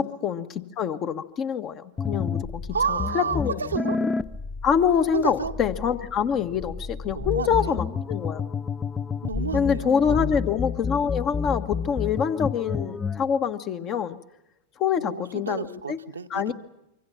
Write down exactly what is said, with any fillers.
무조건 기차역으로 막 뛰는 거예요. 그냥 무조건 기차가 플랫폼이 아무 생각 없 네. 저한테 아무 얘기도 없이 그냥 혼자서 막 뛰는 거예요. 근데 너무한데요. 저도 사실 너무 그 상황이 황당하고 보통 일반적인 사고방식이면 손을 잡고 그쵸. 뛴다든지 뛴다는 것 아니 같은데.